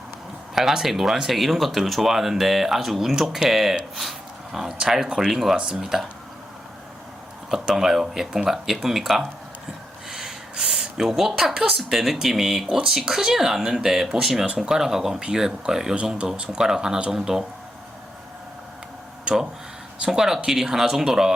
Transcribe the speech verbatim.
빨간색, 노란색 이런 것들을 좋아하는데 아주 운 좋게 어, 잘 걸린 것 같습니다. 어떤가요? 예쁜가? 예쁩니까? 요거 탁 폈을 때 느낌이 꽃이 크지는 않는데 보시면 손가락하고 한번 비교해 볼까요? 요 정도, 손가락 하나 정도. 저 손가락 길이 하나 정도라